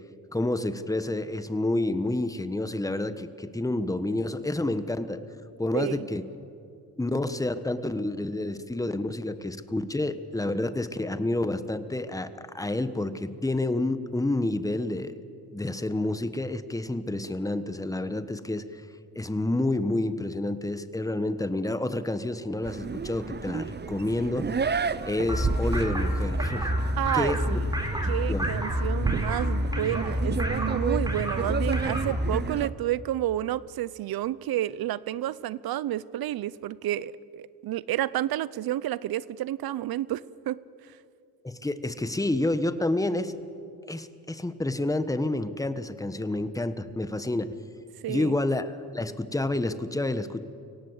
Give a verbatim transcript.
cómo se expresa es muy, muy ingenioso y la verdad que, que tiene un dominio, eso, eso me encanta, por más de Sí, que no sea tanto el, el- el estilo de música que escuche, la verdad es que admiro bastante a, a él porque tiene un, un nivel de, de hacer música, es que es impresionante, o sea, la verdad es que es, es muy, muy impresionante, es, es realmente admirar. Otra canción, si no la has escuchado, que te la recomiendo, es Óleo de Mujer. Ay, Qué sí, qué canción. canción más buena, es Yo la muy acabé. buena. ¿Qué Más bien, trata hace Lili? poco le tuve como una obsesión que la tengo hasta en todas mis playlists porque era tanta la obsesión que la quería escuchar en cada momento. Es que, es que sí, yo, yo también, es, es, es impresionante, a mí me encanta esa canción, me encanta, me fascina. Yo Sí. igual la, la escuchaba y la escuchaba y la escuchaba.